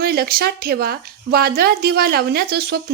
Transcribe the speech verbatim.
लक्षात ठेवा, वादळात दिवा लावण्याचं स्वप्न